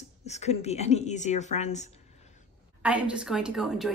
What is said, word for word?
This couldn't be any easier, friends. I am just going to go enjoy